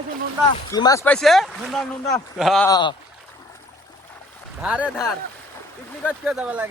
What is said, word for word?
কি মাছ পাইছে? ধারে ধার পিকনিকত কিয় যাব লাগে?